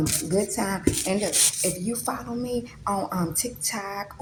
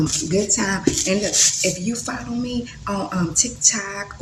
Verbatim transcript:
Good time. And look, if you follow me on um, TikTok